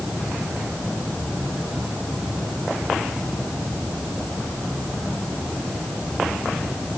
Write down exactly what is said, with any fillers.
(no speech)